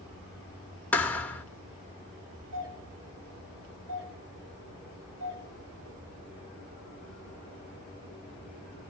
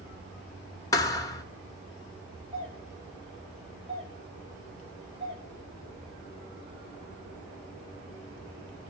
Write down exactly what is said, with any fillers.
(no speech)